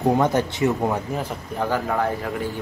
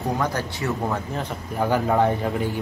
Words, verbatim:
हुकूमत अच्छी हुकूमत नहीं हो सकती अगर लड़ाई झगड़े की